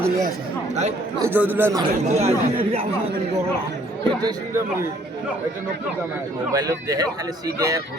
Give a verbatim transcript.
মোবাইলত দেখে খালি সি